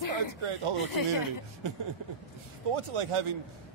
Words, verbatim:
That's great, the whole little community. But what's it like having